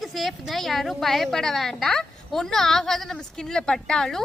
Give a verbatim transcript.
Safe தான், யாரும் பயப்பட வேண்டாம். ஒன்றும் ஆகாது நம்ம ஸ்கின்ல பட்டாலும்.